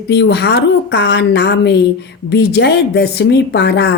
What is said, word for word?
त्योहारों का नाम है विजयदशमी पारा।